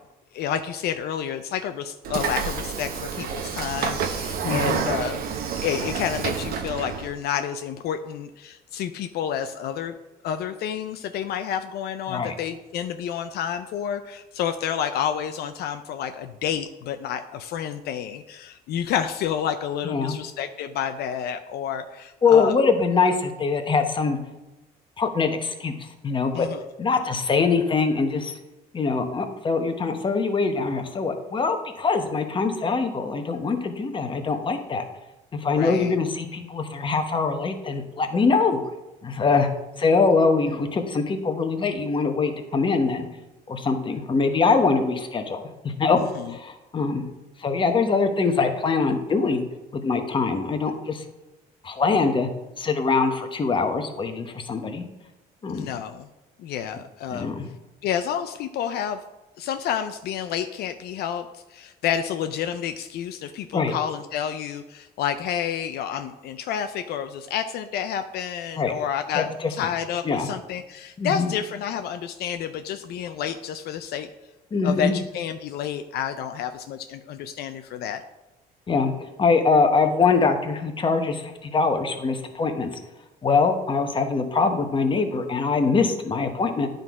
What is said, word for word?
eh, like you said earlier, it's like a, res- a lack of respect for people's time, and uh, it, it kind of makes you feel like you're not as important to people as other other things that they might have going on that Right. they tend to be on time for. So if they're like always on time for like a date but not a friend thing, you kind of feel like a little Yeah. disrespected by that. Or Well, it uh, would have been nice if they had had some pertinent excuse, you know, mhm, but not to say anything and just, you know, oh, so your time, so are you waiting down here? So what? Well, because my time's valuable. I don't want to do that. I don't like that. If I know you're right, going to see people if they're a half hour late, then let me know. If, uh, say, oh, well, we, we took some people really late. You want to wait to come in then, or something. Or maybe I want to reschedule, you know? mhm, Um, so, yeah, there's other things I plan on doing with my time. I don't just plan to sit around for two hours waiting for somebody. Um, no, yeah, um, yeah. yeah. As long as people have, sometimes being late can't be helped. That it's a legitimate excuse. If people Right, call and tell you, like, hey, you know, I'm in traffic, or it was this accident that happened, right. or I That's got different. tied up with Yeah. something, that's hmm different. I have an understanding, but just being late just for the sake of that you hmm can be late, I don't have as much un- understanding for that. Yeah, I uh, I have one doctor who charges fifty dollars for missed appointments. Well, I was having a problem with my neighbor, and I missed my appointment